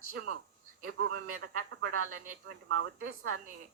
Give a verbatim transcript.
రాజ్యము ఈ భూమి మీద కట్టబడాలనేటువంటి మా ఉద్దేశాన్ని